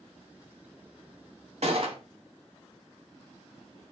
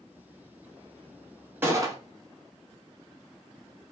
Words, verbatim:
(no speech)